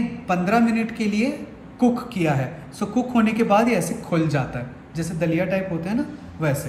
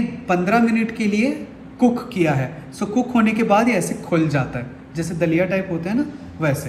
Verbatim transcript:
पंद्रह मिनट के लिए कुक किया है। सो कुक होने के बाद ये ऐसे खुल जाता है, जैसे दलिया टाइप होता है ना वैसे।